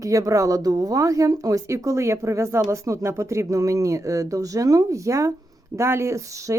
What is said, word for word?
я брала до уваги. Ось, і коли я пров'язала снуд на потрібну мені довжину, я далі зшила